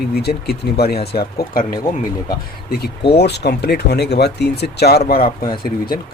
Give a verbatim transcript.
Revision कितनी बार यहाँ से आपको करने को मिलेगा। देखिए कोर्स कंप्लीट होने के बाद तीन से चार बार आपको यहाँ से रिवीजन